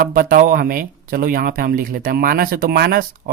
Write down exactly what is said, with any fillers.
अब बताओ हमें, चलो यहाँ पे हम लिख लेते हैं मानस है तो मानस